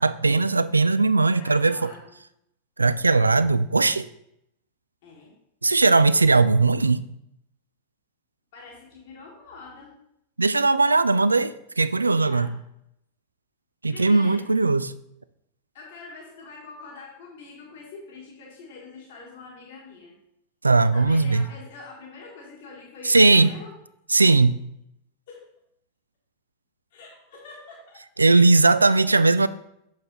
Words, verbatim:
Apenas, apenas me mande, quero ver foto. Craquelado. Craquelado? Oxi, É. isso geralmente seria algo ruim? Parece que virou moda. Deixa eu dar uma olhada, manda aí. Fiquei curioso agora. Tá. Fiquei muito curioso. Eu quero ver se tu vai concordar comigo com esse print que eu tirei dos stories de uma amiga minha. Tá, vamos Também, ver. a, a primeira coisa que eu li foi isso. Eu Sim, perguntei. sim. Eu li exatamente a mesma.